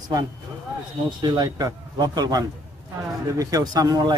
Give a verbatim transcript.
This one is mostly like a local one. Uh, we have some more like